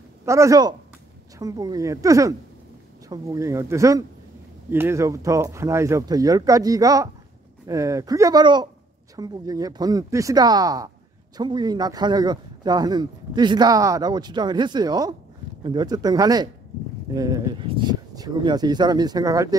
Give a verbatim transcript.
따라서 천부경의 뜻은 천부경의 뜻은 일에서부터 하나에서부터 열까지가 에, 그게 바로 천부경의 본 뜻이다. 천부경이 나타나고자 하는 뜻이다 라고 주장을 했어요. 근데 어쨌든 간에 에, 지금이 와서 이 사람이 생각할 때